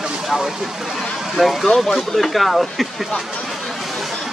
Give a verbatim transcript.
Lên cố chút lên cao.